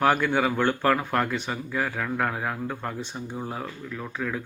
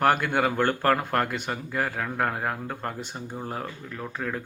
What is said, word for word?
ഭാഗ്യനിറം വെളുപ്പാണ്. ഭാഗ്യസംഖ്യ രണ്ടാണ്. രണ്ട് ഭാഗ്യസംഖ്യയുള്ള ലോട്ടറി എടുക്കുക.